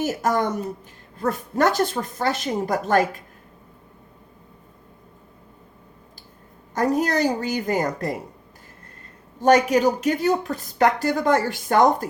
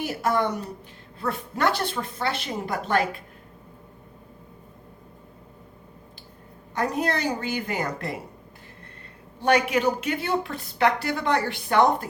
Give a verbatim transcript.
um, ref not just refreshing, but like, I'm hearing revamping. Like, it'll give you a perspective about yourself that